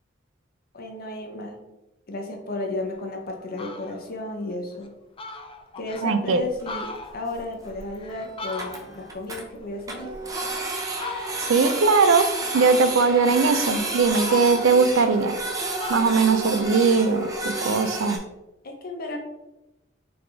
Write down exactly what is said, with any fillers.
Bueno, Emma, gracias por ayudarme con la parte de la decoración y eso. Quería ¿En saber qué? si ahora me puedes ayudar con la comida que voy a hacer hoy. Sí, claro, yo te puedo ayudar en eso. Dime, ¿qué te gustaría? Más o menos servir, qué cosa. Es que en verdad